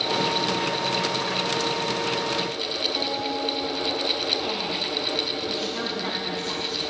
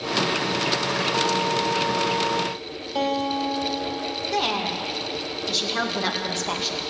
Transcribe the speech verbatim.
There. You should help put up for inspection.